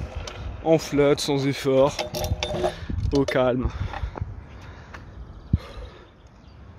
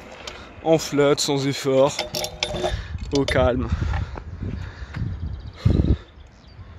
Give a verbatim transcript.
en flat, sans effort, au calme.